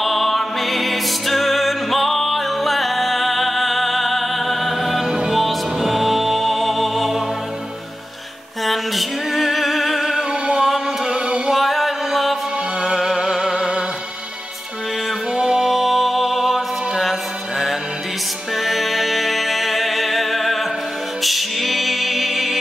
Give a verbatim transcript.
Army stood, my land was born, and you wonder why I love her through war, death, and despair. She